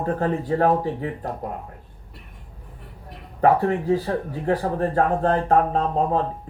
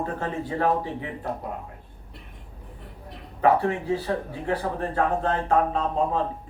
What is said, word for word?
পটুয়াখালী জেলা হতে গ্রেপ্তার করা হয়। প্রাথমিক জিজ্ঞাসাবাদে জানা যায় তার নাম মোহাম্মদ